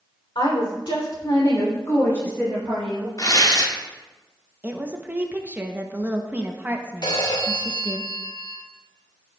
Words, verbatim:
I was just planning a gorgeous dinner party. It was a pretty picture that the little Queen of Hearts made, insisted.